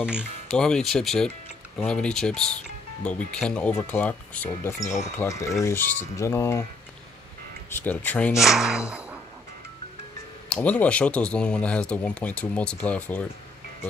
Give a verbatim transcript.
Um, don't have any chips yet. Don't have any chips, but we can overclock. So definitely overclock the areas just in general. Just gotta train them. I wonder why Shoto's the only one that has the one point two multiplier for it. But